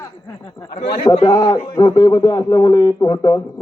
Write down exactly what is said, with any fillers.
सध्या झोपेमध्ये असल्यामुळे होतं